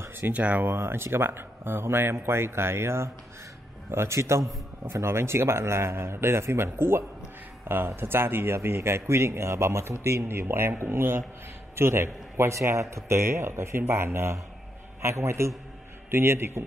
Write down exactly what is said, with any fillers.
Xin chào anh chị các bạn. à, Hôm nay em quay cái uh, truy tông. Phải nói với anh chị các bạn là đây là phiên bản cũ ạ. à, Thật ra thì vì cái quy định uh, bảo mật thông tin thì bọn em cũng uh, chưa thể quay xe thực tế ở cái phiên bản uh, hai không hai tư. Tuy nhiên thì cũng